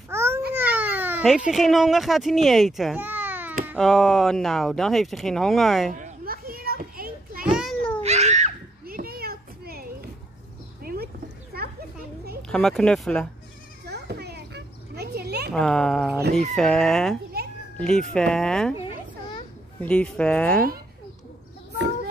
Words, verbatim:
Honger. Heeft hij geen honger? Gaat hij niet eten? Ja. Oh, nou, dan heeft hij geen honger. Mag hier nog één klein? Hier deed je ook twee. Maar je moet zelf je geven. Ga maar knuffelen. Zo ga je. Met je lippen. Ah, lief hè. Lief hè. Lief hè.